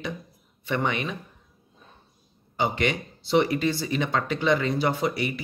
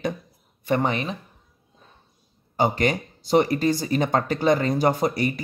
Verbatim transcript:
femine. Okay, so it is in a particular range of eighty